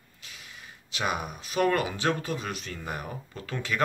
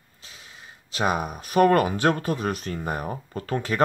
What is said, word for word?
자, 수업을 언제부터 들을 수 있나요? 보통 개강